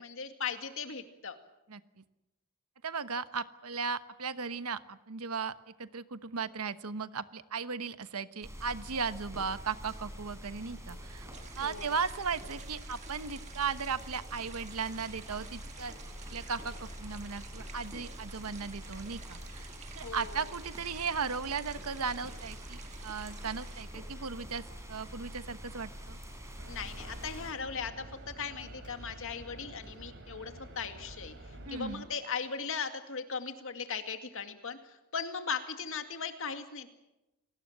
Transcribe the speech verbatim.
म्हणजे पाहिजे ते भेटतं. नक्कीच. आता बघा आपल्या आपल्या घरी ना आपण जेव्हा एकत्र कुटुंबात राहायचो, मग आपले आई-वडील असायचे, आजी-आजोबा, काका-काकू वगैरे नाही का? अ, तेव्हा असं व्हायचं की आपण जितका आदर आपल्या आई-वडिलांना देत आहोत, तितका आपल्या काका-काकूंना म्हणा किंवा आजी-आजोबांना देतो, नाही का? तर हो. आता कुठेतरी हे हरवल्यासारखं जाणवतंय की अ, जाणवतंय का की पूर्वीच्या अ, पूर्वीच्यासारखंच वाटतं? नाही, नाही. आता हे हरवलंय. आता फक्त काय माहिती आहे का, माझे आई-वडील आणि मी एवढंच फक्त आयुष्य आहे किंवा मग हं. ते आई-वडील आता थोडे कमीच पडले काही-काही ठिकाणी पण. पण मग बाकीचे नातेवाईक काहीच नाहीत.